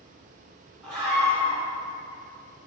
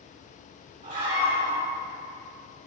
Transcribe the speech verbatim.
(no speech)